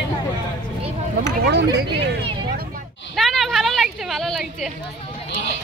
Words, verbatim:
না না ভালো লাগছে ভালো লাগছে